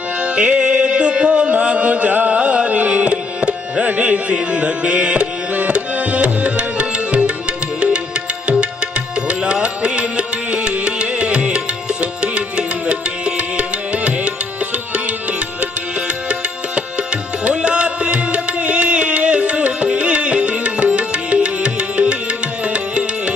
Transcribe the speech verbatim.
એ દુઃખોમાં ગુજારી રડી જિંદગી ભૂલાતી નથી સુખી જિંદગી મેં સુખી જિંદગી ભૂલાતી નથી સુખી